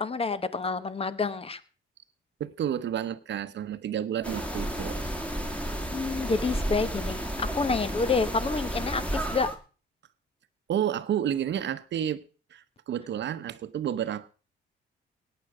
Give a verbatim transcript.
kamu udah ada pengalaman magang ya? Betul, betul banget Kak. Selama tiga bulan waktu itu. Hmm, jadi sebenarnya gini, aku nanya dulu deh, kamu LinkedIn-nya aktif gak? Oh, aku LinkedIn-nya aktif. Kebetulan aku tuh beberapa